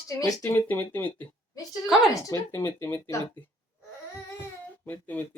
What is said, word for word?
মিষ্টি মিষ্টি মিষ্টি মিষ্টি মিষ্টি মিষ্টি মিষ্টি মিষ্টি মিষ্টি মিষ্টি